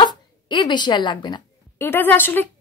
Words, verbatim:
এর বেশি আর লাগবে না। এটা যে আসলে